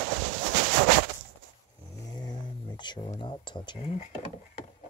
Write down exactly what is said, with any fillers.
And make sure we're not touching.